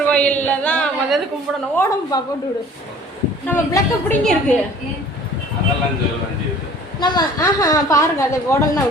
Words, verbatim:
கோயில்ல தான் முதல்ல கும்பிடணும். ஓடம்பா போட்டு விடு. நம்ம பிளக்க பிடிங்க இருக்கு அதெல்லாம் சொல்ல வேண்டியது நம்ம. ஆஹா பாருங்க அதை ஓடலாம்.